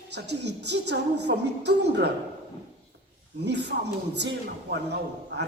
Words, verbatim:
satria ity tsaroa fa mitondra ny famonjena ho anao.